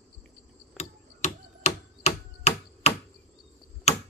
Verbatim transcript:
(no speech)